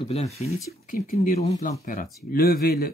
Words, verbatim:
بلانفينيتيف كيمكن نديروهم بلامبيراتيف. لوفي